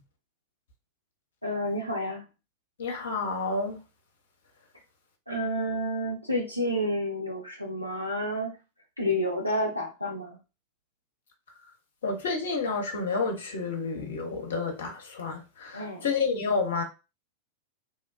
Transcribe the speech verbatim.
呃，你好呀。你好。嗯，最近有什么旅游的打算吗？我最近倒是没有去旅游的打算，嗯，最近你有吗？